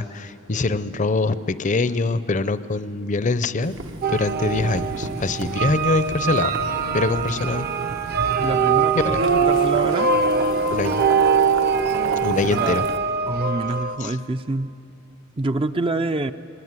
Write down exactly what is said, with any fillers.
hicieron robos pequeños, pero no con violencia, durante diez años. Así, diez años encarcelados, pero con personas... ¿La primera persona encarcelada era? Un año. Un año entero. Oh, mira, es difícil. Yo creo que la de...